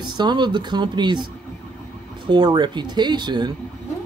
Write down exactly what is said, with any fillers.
some of the company's poor reputation